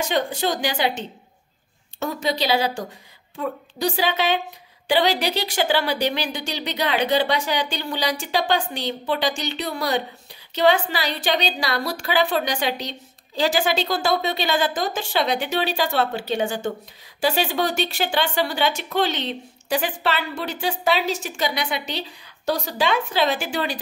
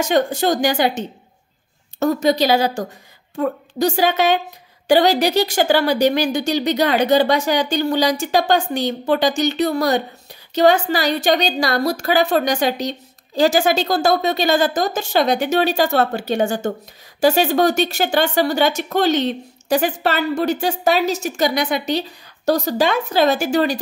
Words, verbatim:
शोधण्यासाठी उपयोग केला जातो। दुसरा काय तर वैद्यकीय क्षेत्रामध्ये मेंदूतील बिघाड, गर्भाशयातील मुलांची तपासणी, पोटातील ट्यूमर किंवा स्नायूच्या वेदना, मूतखडा फोडण्यासाठी याच्यासाठी कोणता उपयोग केला जातो तर श्रव्याती ध्वनीचाच वापर केला जातो। तसेच भौतिक क्षेत्रात समुद्राची खोली तसेच पाणबुडीचं स्थान निश्चित करण्यासाठी तो सुद्धा श्रव्याती ध्वनीचा